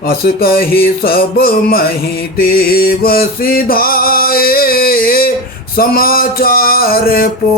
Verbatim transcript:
अस कही सब मही देव सिधाए समाचार पो